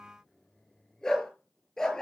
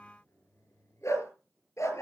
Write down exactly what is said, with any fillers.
(no speech)